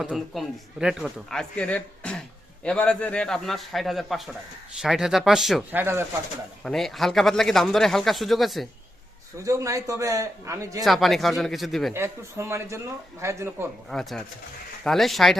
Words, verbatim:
কম দিছি। রেট কত আজকে? রেট এভারেজে রেট আপনার ষাট হাজার পাঁচশো টাকা। ষাট হাজার পাঁচশো ষাট হাজার পাঁচশো টাকা। মানে হালকা পাতলা কি দাম দরে হালকা সুযোগ আছে? সুযোগ নাই, তবে আমি যে চা পানি খাওয়ার জন্য কিছু দিবেন একটু সম্মানের জন্য ভাইয়ের জন্য করব। আচ্ছা আচ্ছা, তাহলে ষাট